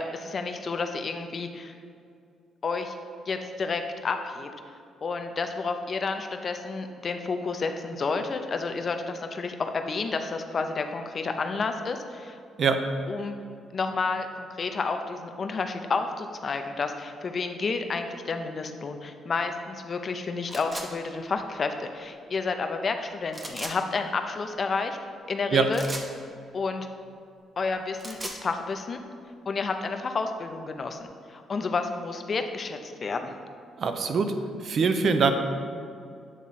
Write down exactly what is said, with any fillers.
Es ist ja nicht so, dass ihr irgendwie euch jetzt direkt abhebt. Und das, worauf ihr dann stattdessen den Fokus setzen solltet, also ihr solltet das natürlich auch erwähnen, dass das quasi der konkrete Anlass ist, Ja, um nochmal konkreter auch diesen Unterschied aufzuzeigen, dass für wen gilt eigentlich der Mindestlohn? Meistens wirklich für nicht ausgebildete Fachkräfte. Ihr seid aber Werkstudenten, ihr habt einen Abschluss erreicht, in der ja, Regel, und euer Wissen ist Fachwissen und ihr habt eine Fachausbildung genossen. Und sowas muss wertgeschätzt werden. absolut. Vielen, vielen Dank.